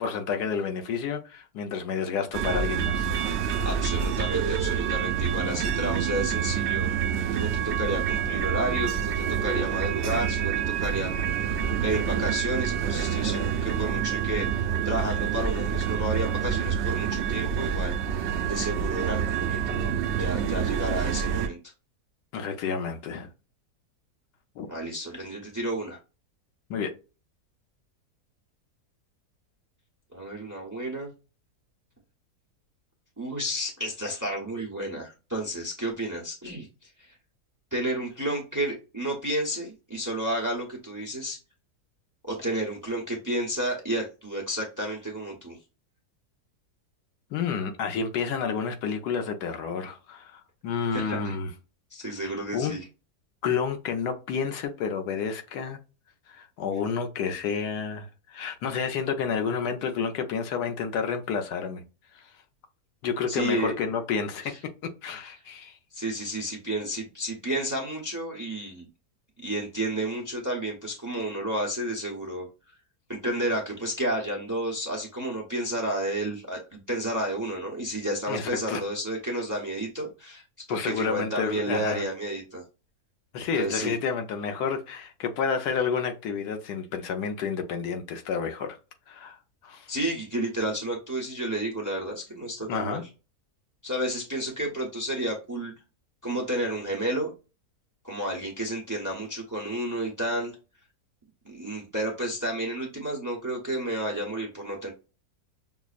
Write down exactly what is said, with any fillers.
porcentaje del beneficio mientras me desgasto para alguien más. Absolutamente, absolutamente igual, así el trabajo sea de sencillo. No te tocaría cumplir horarios, no te tocaría madrugar, no te tocaría pedir vacaciones, pues estoy seguro que por mucho que trabajando para uno mismo no habría vacaciones por mucho tiempo, igual de seguro en algún momento ya, ya llegará a ese momento. Efectivamente. Ah, listo, yo te tiro una. Muy bien. A ver, una buena. Uy, esta está muy buena. Entonces, ¿qué opinas? ¿Tener un clon que no piense y solo haga lo que tú dices? ¿O tener un clon que piensa y actúa exactamente como tú? Mm, así empiezan algunas películas de terror. Mm, Estoy seguro que un sí. clon que no piense pero obedezca. O uno que sea... No sé, siento que en algún momento el clon que piensa va a intentar reemplazarme. Yo creo que mejor que Sí, no piense. sí, sí, sí, sí, piensa, sí, sí piensa mucho y, y entiende mucho también, pues como uno lo hace, de seguro entenderá que pues que hayan dos, así como uno pensará de él, a- pensará de uno, ¿no? Y si ya estamos Exacto. pensando esto de que nos da miedito, es Pues porque igual seguramente, también le daría ajá. miedito. Sí, Entonces sí, definitivamente mejor que pueda hacer alguna actividad sin pensamiento independiente, está mejor. sí, y que literal solo actúe si yo le digo, la verdad es que no está tan mal. Ajá. O sea, a veces pienso que de pronto sería cool como tener un gemelo, como alguien que se entienda mucho con uno y tal. Mm, Pero pues también en últimas no creo que me vaya a morir por no tener.